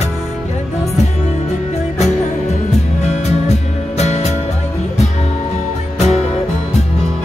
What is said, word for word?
(no speech)